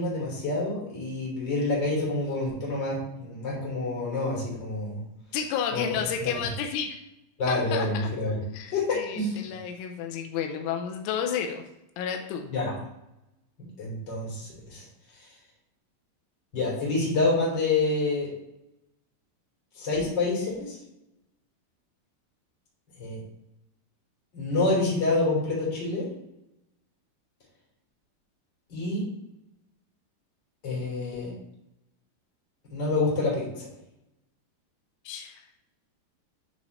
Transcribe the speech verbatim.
demasiado y vivir en la calle fue como con un tono más, más como, no, así como, Sí, como que no como, sé qué más claro, decir. claro, claro, literal. Sí, te la dejé fácil. Bueno, vamos dos cero. Ahora tú. Ya, entonces, ya, he visitado más de seis países, eh, no he visitado completo Chile y eh, no me gusta la pizza.